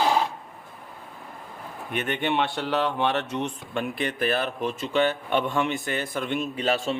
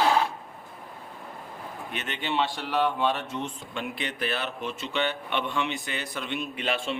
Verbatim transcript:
ये देखें माशाल्लाह हमारा जूस बनके तैयार हो चुका है। अब हम इसे सर्विंग गिलासों में